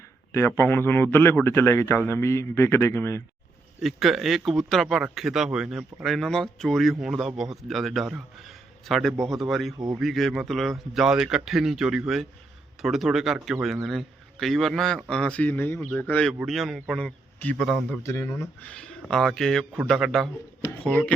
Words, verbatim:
ਤੇ ਆਪਾਂ ਹੁਣ ਤੁਹਾਨੂੰ ਉਧਰਲੇ ਖੁੱਡੇ 'ਚ ਲੈ ਕੇ ਚੱਲਦੇ ਹਾਂ ਵੀ ਵਿਕਦੇ ਕਿਵੇਂ। ਇੱਕ ਇਹ ਕਬੂਤਰ ਆਪਾਂ ਰੱਖੇ ਤਾਂ ਹੋਏ ਨੇ, ਪਰ ਇਹਨਾਂ ਦਾ ਚੋਰੀ ਹੋਣ ਦਾ ਬਹੁਤ ਜ਼ਿਆਦਾ ਡਰ ਆ। ਸਾਡੇ ਬਹੁਤ ਵਾਰੀ ਹੋ ਵੀ ਗਏ, ਮਤਲਬ ਜ਼ਿਆਦਾ ਇਕੱਠੇ ਨਹੀਂ ਚੋਰੀ ਹੋਏ, ਥੋੜ੍ਹੇ ਥੋੜ੍ਹੇ ਕਰਕੇ ਹੋ ਜਾਂਦੇ ਨੇ। ਕਈ ਵਾਰ ਨਾ ਅਸੀਂ ਨਹੀਂ ਹੁੰਦੇ ਘਰੇ, ਬੁੜੀਆਂ ਨੂੰ ਆਪਾਂ ਨੂੰ ਕੀ ਪਤਾ ਹੁੰਦਾ ਵਿਚਾਰੀਆਂ ਨੂੰ ਨਾ, ਆ ਕੇ ਖੁੱਡਾ ਖੱਡਾ ਖੋਲ ਕੇ